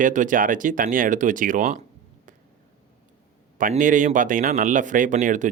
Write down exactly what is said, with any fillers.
சேர்த்து வச்சு அரைச்சி தனியாக எடுத்து வச்சுக்கிடுவோம். பன்னீரையும் பார்த்திங்கன்னா நல்லா ஃப்ரை பண்ணி எடுத்து